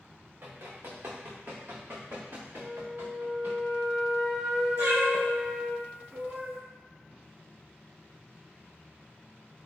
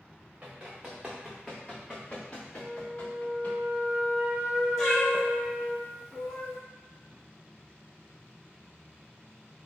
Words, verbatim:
(no speech)